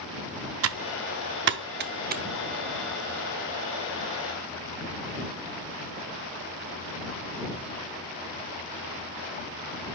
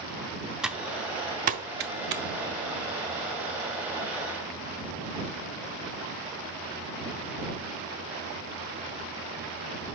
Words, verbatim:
(no speech)